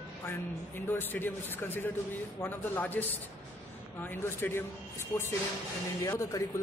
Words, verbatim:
an indoor stadium which is considered to be one of the largest uh, indoor stadium, sports stadium in India. The curriculum